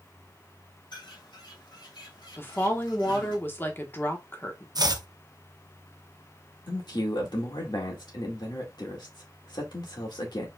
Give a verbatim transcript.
The falling water was like a drop curtain. A few of the more advanced and inveterate theorists set themselves again